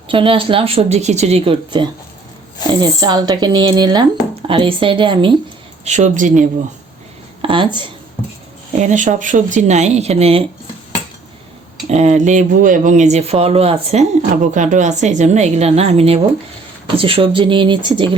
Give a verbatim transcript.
চলে আসলাম সবজি খিচুড়ি করতে। এই যে চালটাকে নিয়ে নিলাম, আর এই সাইডে আমি সবজি নেব। আজ এখানে সব সবজি নাই, এখানে লেবু এবং এই যে ফলও আছে, অ্যাভোকাডো আছে, এই জন্য এগুলো না আমি নেব। কিছু সবজি নিয়ে নিচ্ছি যেগুলো